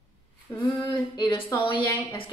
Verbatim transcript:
Euh, et le son yin, est-ce que